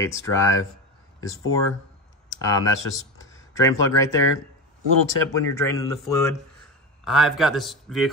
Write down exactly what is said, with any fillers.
States drive is for. Um, that's just drain plug right there. Little tip when you're draining the fluid. I've got this vehicle